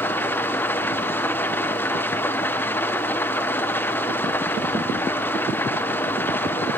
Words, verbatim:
(no speech)